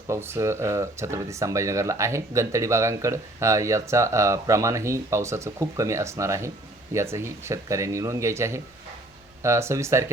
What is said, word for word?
पाऊस छत्रपती संभाजीनगरला आहे. गंतडी भागांकडं याचा प्रमाणही पावसाचं खूप कमी असणार आहे. याचंही शेतकऱ्यांनी नोंद घ्यायची आहे. सव्वीस तारखेला